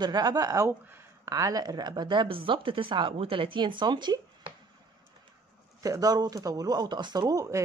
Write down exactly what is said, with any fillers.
الرقبة او على الرقبة. ده بالظبط تسعة وتلاتين سنتي، تقدروا تطولوه او تقصروه